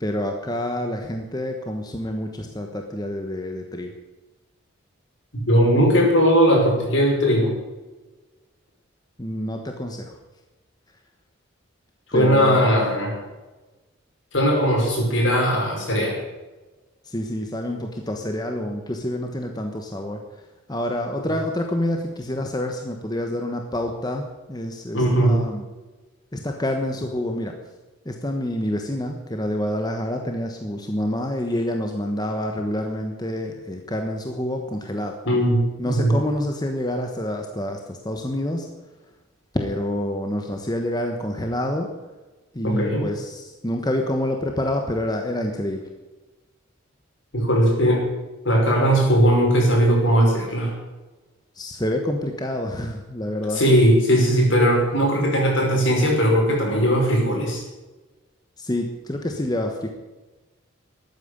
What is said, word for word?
pero acá la gente consume mucho esta tortilla de, de- de trigo. Yo nunca he probado la tortilla de trigo. No te aconsejo, pero Suena, suena como si supiera a cereal. sí, sí, sabe un poquito a cereal o inclusive no tiene tanto sabor. Ahora, otra, otra comida que quisiera saber si me podrías dar una pauta es esta, Ujú. esta carne en su jugo. Mira, esta mi, mi vecina, que era de Guadalajara, tenía su, su mamá y ella nos mandaba regularmente eh, carne en su jugo congelada. Mm, No sé cómo nos hacía llegar hasta, hasta, hasta Estados Unidos, pero nos lo hacía llegar en congelado ok. y pues nunca vi cómo lo preparaba, pero era, era increíble. Híjole, es que la carne en su jugo nunca he sabido cómo hacerla. Se ve complicado, la verdad. Sí, sí, sí, sí, pero no creo que tenga tanta ciencia, pero creo que también lleva frijoles. Sí, creo que sí lleva frijol.